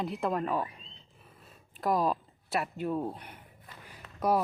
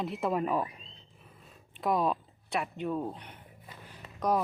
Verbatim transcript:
ทิศตะวันออกก็จัดอยู่ก็